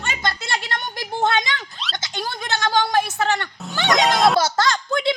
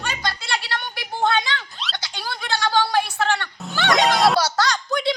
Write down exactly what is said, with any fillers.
Ay, parte lagi na mong bibuhan ng. Nakaingon ko na nga mo ang maistra ng. Mahal mga bata, pwede